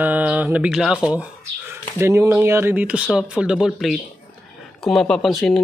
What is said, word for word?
Uh, nabigla ako. Then yung nangyari dito sa foldable plate, kung mapapansin